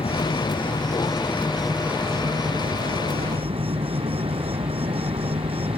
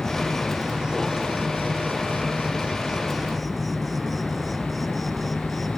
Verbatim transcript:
(no speech)